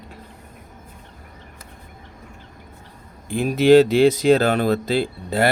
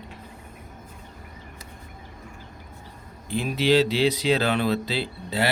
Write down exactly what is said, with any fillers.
இந்திய தேசிய இராணுவத்தை